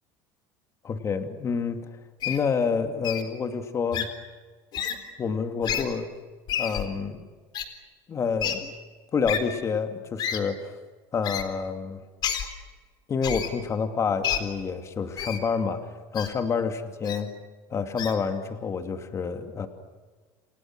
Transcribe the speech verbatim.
OK，嗯，那呃，如果就说我们如果不，嗯，呃，不聊这些，就是，嗯，因为我平常的话，其实也就是上班儿嘛，然后上班儿的时间，呃，上班完之后我就是呃